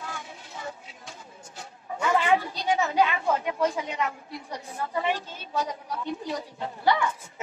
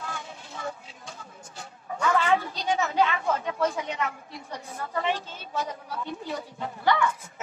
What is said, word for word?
अब आज किनेन भने अर्को हट्या पैसा लिएर आउनु तीन सौ रुपैयाँ नचलाई केही बजारमा नकिन्नु ल्याउँछु ल।